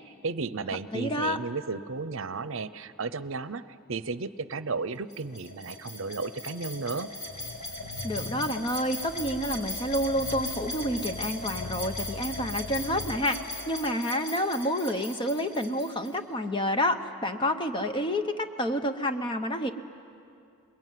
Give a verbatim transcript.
Cái việc mà Hợp bạn chia lý sẻ đó. những cái sự cố nhỏ nè, ở trong nhóm á, thì sẽ giúp cho cả đội rút kinh nghiệm mà lại không đổ lỗi cho cá nhân nữa. Được đó bạn ơi, tất nhiên đó là mình sẽ luôn luôn tuân thủ cái quy trình an toàn rồi, tại vì an toàn là trên hết mà ha. Nhưng mà hả, nếu mà muốn luyện xử lý tình huống khẩn cấp ngoài giờ đó, bạn có cái gợi ý, cái cách tự thực hành nào mà nó hiệu